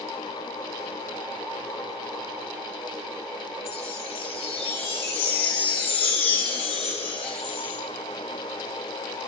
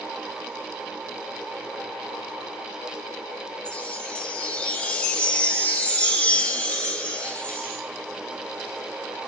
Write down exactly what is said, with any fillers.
(no speech)